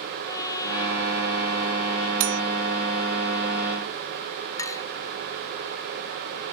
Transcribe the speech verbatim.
(no speech)